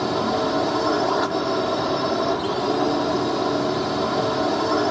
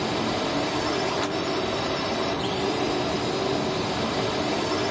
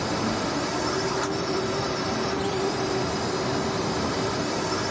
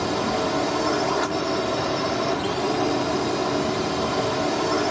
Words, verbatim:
(no speech)